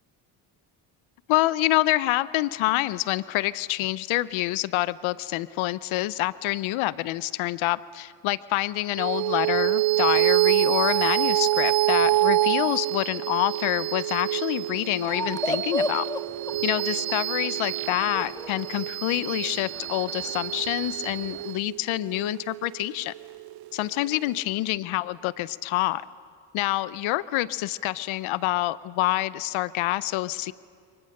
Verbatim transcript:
Well, you know, there have been times when critics changed their views about a book's influences after new evidence turned up, like finding an old letter, diary, or a manuscript that reveals what an author was actually reading or even thinking about. You know, discoveries like that can completely shift old assumptions and lead to new interpretation, sometimes even changing how a book is taught. Now, your group's discussion about wide Sargasso Sea